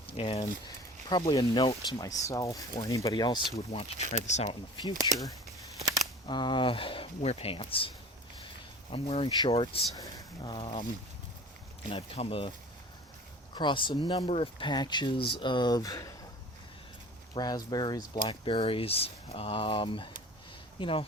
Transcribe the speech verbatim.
And probably a note to myself or anybody else who would want to try this out in the future, uh, wear pants. I'm wearing shorts, um, and I've come a, across a number of patches of raspberries, blackberries, um, you know,